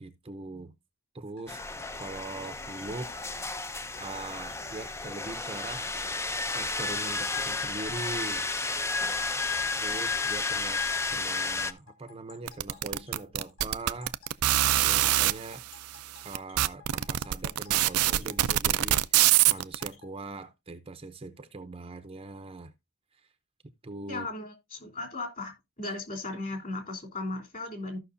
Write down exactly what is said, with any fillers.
gitu. Terus kalau dulu uh, ya lebih ke eksperimen kita sendiri. Terus dia kena kena apa namanya kena poison atau apa, ya, makanya uh, tanpa sadar kena poison dia bisa jadi manusia kuat dari proses percobaannya gitu. Yang kamu suka tuh apa? Garis besarnya kenapa suka Marvel dibanding